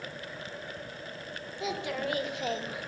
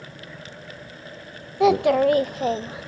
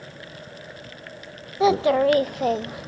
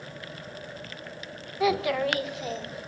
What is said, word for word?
The dirty thing.